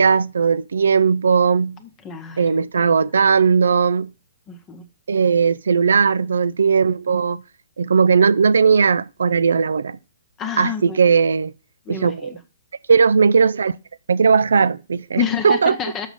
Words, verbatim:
todo el tiempo, claro. eh, me está agotando, uh-huh. eh, el celular todo el tiempo, es como que no, no tenía horario laboral. Ah, Así bueno. que me, dije, me, quiero, me quiero salir, me quiero bajar, dije.